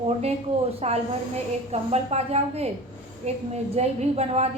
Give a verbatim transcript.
ओढ़ने को साल भर में एक कंबल पा जाओगे, एक मेजई भी बनवा